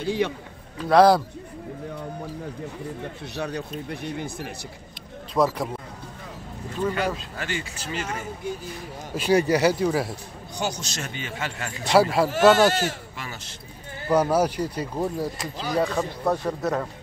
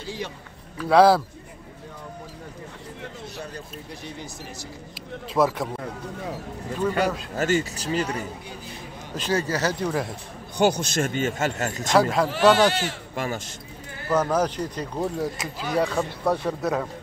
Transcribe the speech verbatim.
عليا نعم اللي هما الناس ديال الخريب التجار ديال الخريب جايبين سلعتك تبارك الله. وين ما هذه ثلاثمية درهم. اشنو هي هذه ولا هذه؟ خوخ الشهبيه بحال بحال بحال بحال باناشي باناشي باناشي تيقول ثلاثمية وخمسطاش درهم.